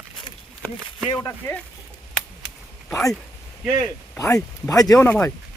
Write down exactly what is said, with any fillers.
কে ওটা কে ভাই কে ভাই ভাই যেও না ভাই